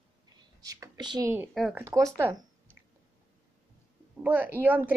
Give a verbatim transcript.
Și, și uh, cât costă? Bă, eu am